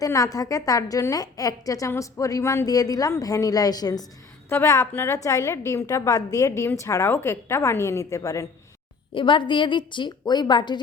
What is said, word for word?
না থাকে তার জন্যে এক চা চামচ পরিমাণ দিয়ে দিলাম ভ্যানিলা এসেন্স। তবে আপনারা চাইলে ডিমটা বাদ দিয়ে ডিম ছাড়াও কেকটা বানিয়ে নিতে পারেন। এবার দিয়ে দিচ্ছি ওই বাটির